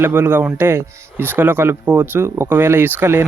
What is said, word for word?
అవైలబుల్గా ఉంటే ఇసుకలో కలుపుకోవచ్చు. ఒకవేళ ఇసుక లేని